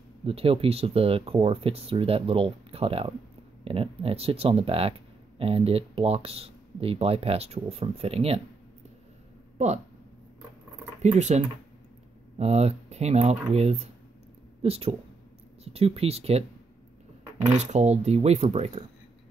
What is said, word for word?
the tailpiece of the core fits through that little cutout in it, and it sits on the back, and it blocks the bypass tool from fitting in. But Peterson uh, came out with this tool. It's a two-piece kit, and it's called the Wafer Breaker.